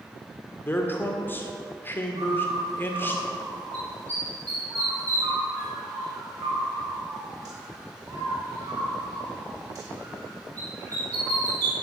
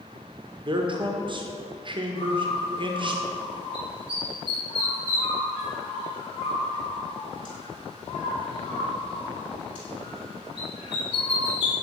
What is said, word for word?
their trunks, chambers, and stone.